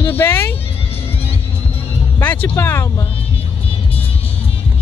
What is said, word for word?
Tudo bem? Bate palma.